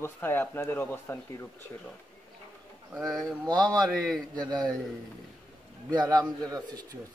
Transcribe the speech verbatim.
অবস্থায় আপনাদের অবস্থান কি রূপ ছিল? মহামারী যেটা বিয়ারাম যেটা সৃষ্টি হয়েছে